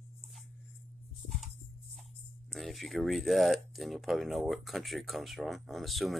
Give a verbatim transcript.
And if you can read that, then you'll probably know what country it comes from. I'm assuming